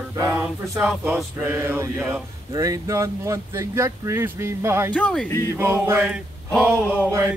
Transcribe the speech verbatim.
bound for South Australia. There ain't none one thing that grieves me mind. To me, heave away, haul away.